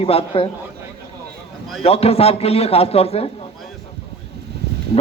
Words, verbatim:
बात पे डॉक्टर साहब के लिए खास तौर से